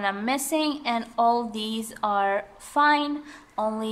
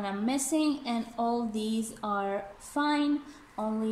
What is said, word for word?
I'm missing, and all these are fine, only